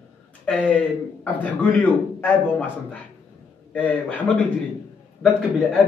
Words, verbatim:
ee abtax gooniyo aad baa u maasantahay ee waxa ma gal jiray dadka bila